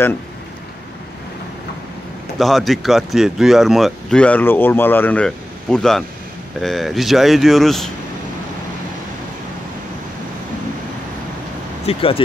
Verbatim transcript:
daha dikkatli, duyarlı, duyarlı olmalarını buradan e, rica ediyoruz. Dikkat edin.